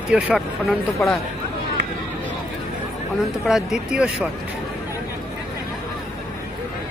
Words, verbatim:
দ্বিতীয় শট অনন্তপাড়া অনন্তপাড়ার দ্বিতীয় শট।